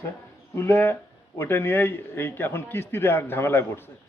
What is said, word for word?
তুলে ওটা নিয়েই এই এখন কিস্তির এক ঝামেলায় পড়ছে।